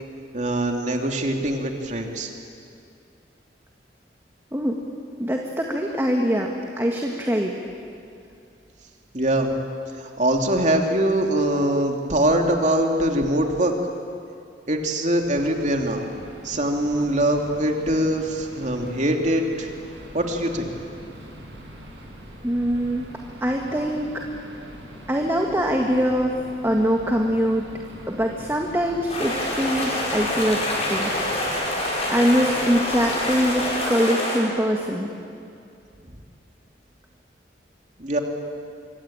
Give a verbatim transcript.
uh, negotiating with friends. Oh, that's the great idea. I should try it. Yeah. Also, have you uh, thought about remote work? It's uh, everywhere now. Some love it, uh, some hate it. What do you think? Hmm, I think I love the idea of a no commute, but sometimes it feels isolating. I miss interacting with colleagues in person. Yep.